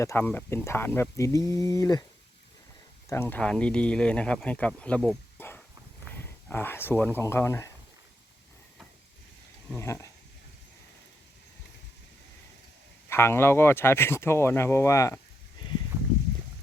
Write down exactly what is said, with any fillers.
จะทำแบบเป็นฐานแบบดีๆเลยตั้งฐานดีๆเลยนะครับให้กับระบบอ่าสวนของเขานะนี่ฮะถังเราก็ใช้เป็นท่อนะเพราะว่า